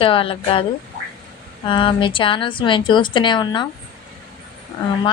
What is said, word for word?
చూసే వాళ్ళకి కాదు, మీ ఛానల్స్ మేము చూస్తూనే ఉన్నాం. మా